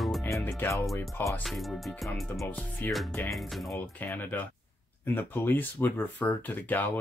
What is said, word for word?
and the Galloway Posse would become the most feared gangs in all of Canada. And the police would refer to the Galloway